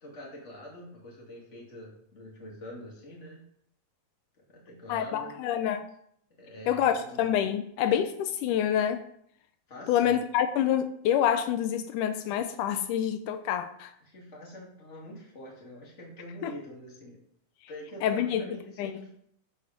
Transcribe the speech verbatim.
tocar teclado, uma coisa que eu tenho feito nos últimos anos, assim, né? Tocar Ai, teclado. bacana. Eu gosto também. É bem facinho, né? Pelo Fácil. menos acho um- eu acho um dos instrumentos mais fáceis de tocar. Acho que fácil é uma palavra muito forte, né? Eu acho que é porque é bonito, mas assim. Até que eu É toco bonito praticamente sempre. também.